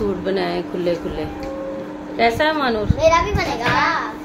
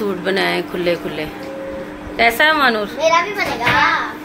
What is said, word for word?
Suit बनाए खुले खुले। कैसा है मानूर? मेरा भी बनेगा।